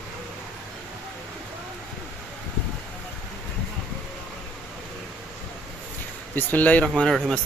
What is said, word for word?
বিসমিল্লাহির রহমানির রহিম।